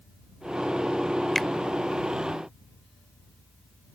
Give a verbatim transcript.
(no speech)